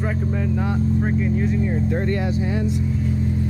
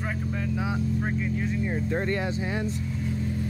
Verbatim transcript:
recommend not freaking using your dirty ass hands